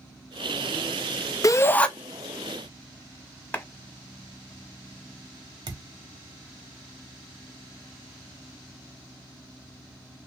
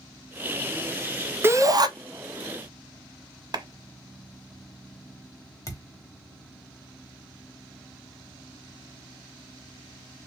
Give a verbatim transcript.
(no speech)